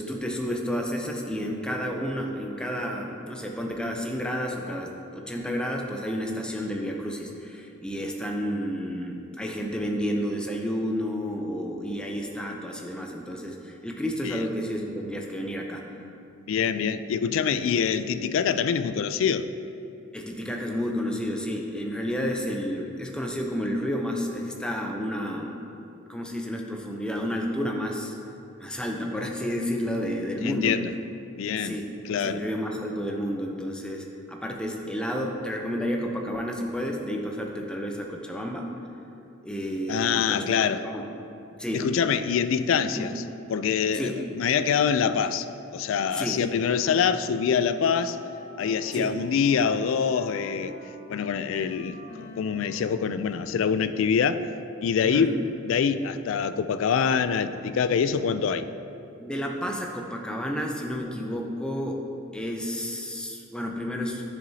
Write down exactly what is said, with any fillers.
Tú te subes todas esas y en cada una, en cada, no sé, ponte cada cien gradas o cada ochenta gradas, pues hay una estación del Vía Crucis. Y están, hay gente vendiendo desayuno y hay estatuas y demás. Entonces, el Cristo bien. Es algo que sí tendrías que venir acá. Bien, bien. Y escúchame, y el Titicaca también es muy conocido. El Titicaca es muy conocido, sí. En realidad es, el, es conocido como el río más, está a una, ¿cómo se dice? No es profundidad, a una altura más, más alta, por así decirlo, de, del mundo. Entiendo. Bien, sí, claro. Es el río más alto del mundo, entonces, aparte es helado. Te recomendaría Copacabana si puedes, de ahí pasarte tal vez a Cochabamba. Eh, ah, claro. Sí. Escúchame, y en distancias, porque sí. me había quedado en La Paz. O sea, sí. hacía primero el Salar, subía a La Paz, ahí hacía sí. un día o dos, eh, bueno, con el, como me decías vos, con el, bueno, hacer alguna actividad, y de ahí, de ahí hasta Copacabana, Titicaca, ¿y eso cuánto hay? De La Paz a Copacabana, si no me equivoco, es, bueno, primero es